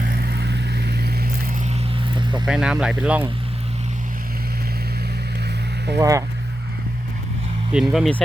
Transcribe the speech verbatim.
ตกให้น้ำไหลเป็นร่องเพราะว่าดินก็มี